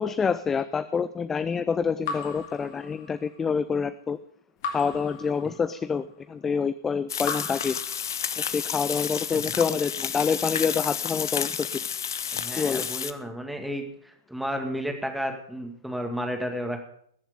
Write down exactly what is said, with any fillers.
অবশ্যই আছে। আর তারপরেও তুমি ডাইনিং এর কথাটা চিন্তা করো, তারা ডাইনিংটাকে কিভাবে করে রাখতো, খাওয়া দাওয়ার যে অবস্থা ছিল এখান থেকে ওই কয় কয় মাস আগে, সেই খাওয়া দাওয়ার কথা তো মুখে আনা যেত না, ডালের পানি দিয়ে তো হাত ধোয়ার মতো অবস্থা ছিল। কি হ্যাঁ, বলো? বলিও না, মানে এই তোমার মিলের টাকা, উম, তোমার মারেটারে ওরা